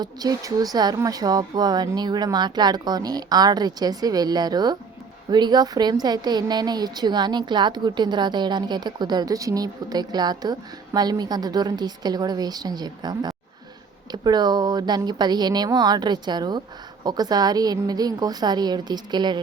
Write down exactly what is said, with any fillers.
వచ్చి చూసారు మా షాపు అవన్నీ కూడా మాట్లాడుకొని ఆర్డర్ ఇచ్చేసి వెళ్ళారు. విడిగా ఫ్రేమ్స్ అయితే ఎన్నైనా ఇచ్చు కానీ క్లాత్ కుట్టిన తర్వాత వేయడానికి అయితే కుదరదు, చినిగిపోతాయి క్లాత్. మళ్ళీ మీకు అంత దూరం తీసుకెళ్ళి కూడా వేస్ట్ అని చెప్పాం. ఇప్పుడు దానికి పదిహేను ఏమో ఆర్డర్ ఇచ్చారు, ఒకసారి ఎనిమిది ఇంకోసారి ఏడు తీసుకెళ్ళే